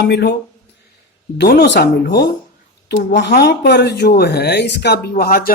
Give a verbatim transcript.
शामिल हो, दोनों शामिल हो, तो वहां पर जो है इसका विभाजन